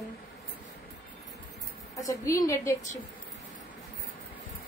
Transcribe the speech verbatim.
আচ্ছা green red দেখছি,